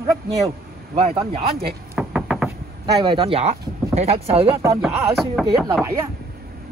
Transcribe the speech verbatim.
rất nhiều về con vỏ anh chị. Đây về con vỏ thì thật sự á, con vỏ ở siêu kia là bảy á